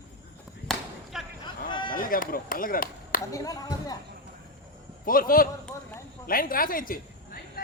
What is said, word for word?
நல்ல gap bro, நல்ல cross. பாத்தீங்கன்னா நான் வரல. four four லைன் கிராஸ் ஆயிடுச்சு.